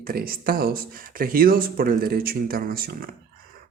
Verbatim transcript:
entre estados regidos por el derecho internacional.